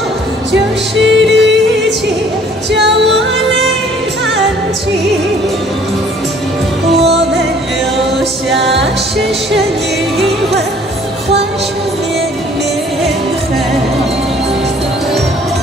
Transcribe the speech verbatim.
就是力气叫我泪含情，我们留下深深余温，换成绵绵痕。